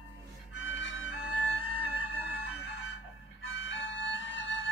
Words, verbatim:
(no speech)